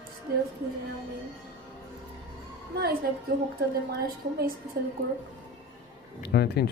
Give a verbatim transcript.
Se Deus quiser, realmente. Mas, né? Porque o Roku tá demorando acho que um mês pra sair do corpo. Ah, entendi.